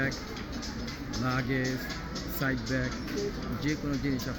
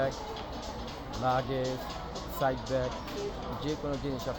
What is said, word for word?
bag, luggage, side bag, যে কোনো জিনিস